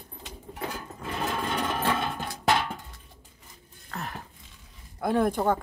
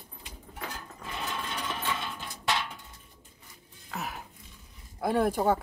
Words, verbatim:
어느 조각